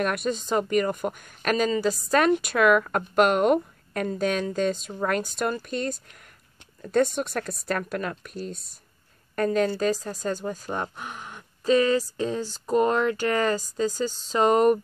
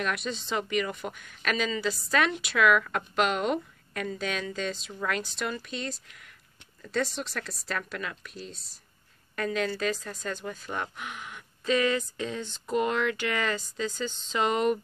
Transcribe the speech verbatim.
Oh my gosh, this is so beautiful. And then in the center, a bow, and then this rhinestone piece. This looks like a Stampin' Up! Piece. And then this that says with love. This is gorgeous. This is so